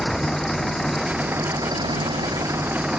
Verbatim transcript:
(no speech)